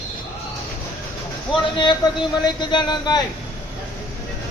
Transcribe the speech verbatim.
કોણ ને એક જ મળી ગજાનંદભાઈ